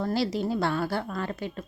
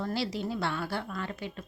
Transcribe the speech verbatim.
దీన్ని బాగా ఆరబెట్టు